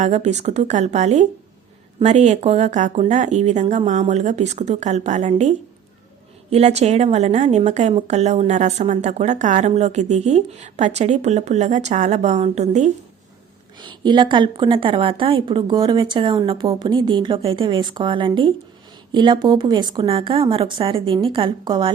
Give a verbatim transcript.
బాగా పిసుకుతూ కలపాలి. మరీ ఎక్కువగా కాకుండా ఈ విధంగా మామూలుగా పిసుకుతూ కలపాలండి. ఇలా చేయడం వలన నిమ్మకాయ ముక్కల్లో ఉన్న రసం అంతా కూడా కారంలోకి దిగి పచ్చడి పుల్ల పుల్లగా చాలా బాగుంటుంది. ఇలా కలుపుకున్న తర్వాత ఇప్పుడు గోరువెచ్చగా ఉన్న పోపుని దీంట్లోకి అయితే వేసుకోవాలండి. ఇలా పోపు వేసుకున్నాక మరొకసారి దీన్ని కలుపుకోవాలి.